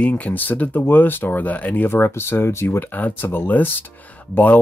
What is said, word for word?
being considered the worst, or are there any other episodes you would add to the list? By all